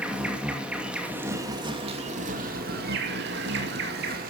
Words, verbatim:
(no speech)